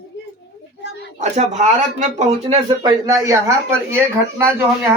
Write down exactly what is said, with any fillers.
अच्छा, भारत में पहुंचने से पहले यहाँ पर ये घटना जो हम यहाँ